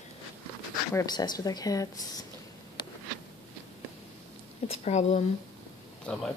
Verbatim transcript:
We're obsessed with our cats. It's a problem. Not my